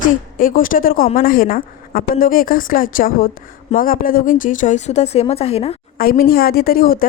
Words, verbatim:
जी एक गोष्ट तर कॉमन आहे ना, आपण दोघे एकाच क्लासचे आहोत, मग आपल्या दोघींची चॉईससुद्धा सेमच आहे ना. आय मीन ह्या आधी तरी होत्या,